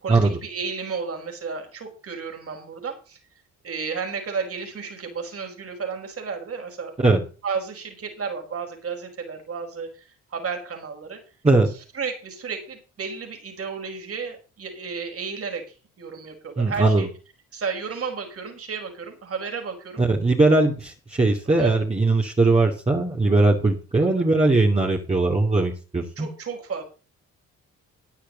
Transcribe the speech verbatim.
Politik Anladım. bir eğilimi olan mesela çok görüyorum ben burada. Eee, her ne kadar gelişmiş ülke basın özgürlüğü falan deseler de mesela Evet. bazı şirketler var, bazı gazeteler, bazı haber kanalları Evet. sürekli sürekli belli bir ideolojiye ya- eee, eğilerek yorum yapıyorlar. Hımm, Her şey anladım. mesela yoruma bakıyorum, şeye bakıyorum, habere bakıyorum. Evet, liberal ş şeyse Evet. eğer bir inanışları varsa liberal politikaya liberal yayınlar yapıyorlar. Onu demek istiyorsun. Çok çok fazla.